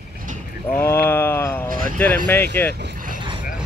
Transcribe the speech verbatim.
Oh, I didn't make it.